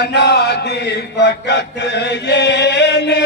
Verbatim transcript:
नादी फकत ये